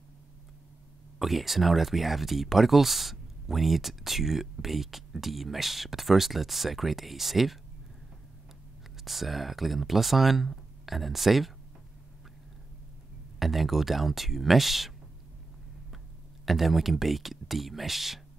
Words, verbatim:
Okay, so now that we have the particles, we need to bake the mesh. But first, let's uh, create a save. Let's uh, click on the plus sign and then save. And then go down to mesh. And then we can bake the mesh.